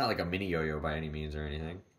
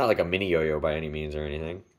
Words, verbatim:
Not like a mini yo-yo by any means or anything.